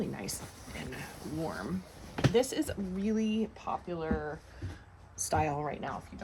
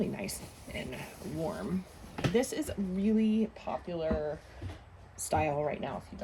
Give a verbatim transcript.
really nice and warm. This is a really popular style right now if you don't